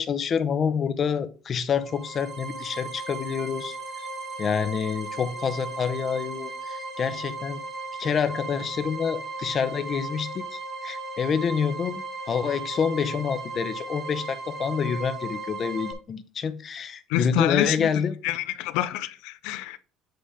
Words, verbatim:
çalışıyorum ama burada kışlar çok sert. Ne bir dışarı çıkabiliyoruz. Yani çok fazla kar yağıyor. Gerçekten bir kere arkadaşlarımla dışarıda gezmiştik. Eve dönüyordum. Hava eksi on beş on altı derece. on beş dakika falan da yürümem gerekiyordu eve gitmek için. Yürüdüm eve Restalleşmedin geldim. gelene kadar.